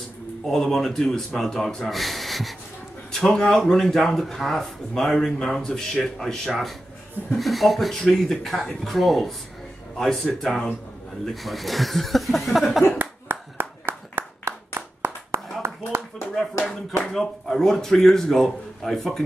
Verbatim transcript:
all I want to do is smell dog's arms. Tongue out, running down the path, admiring mounds of shit I shat. Up a tree, the cat it crawls. I sit down and lick my balls. I have a poem for the referendum coming up. I wrote it three years ago. I fucking